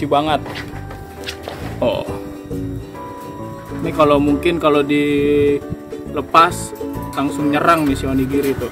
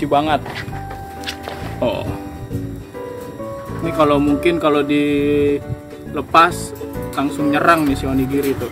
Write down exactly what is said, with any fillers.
banget. Oh, ini kalau mungkin kalau dilepas langsung nyerang nih si onigiri tuh.